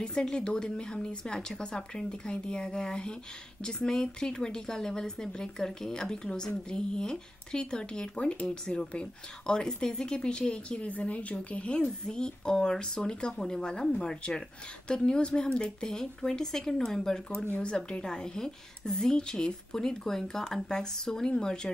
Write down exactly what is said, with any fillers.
Recently दो दिन में हमने इसमें अच्छा खासा अप ट्रेंड दिखाई दिया गया है, जिसमें तीन सौ बीस का लेवल इसने ब्रेक करके अभी क्लोजिंग दी है तीन सौ अड़तीस पॉइंट अस्सी पे। और इस तेजी के पीछे एक ही रीजन है, जो कि है जी और सोनी का होने वाला मर्जर। तो न्यूज में हम देखते हैं बाईस नवंबर को न्यूज अपडेट आए हैं, जी चीफ पुनीत गोयनका अनपैक्स सोनी मर्जर